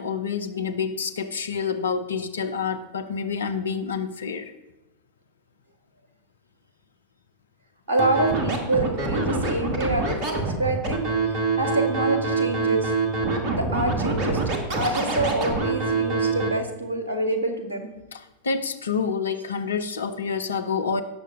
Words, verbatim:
Always been a bit skeptical about digital art, but maybe I'm being unfair. A lot of people feel the same way at first, but I think as technology changes, the art changes too. Artists have always used the best tool available to them. That's true. Like hundreds of years ago,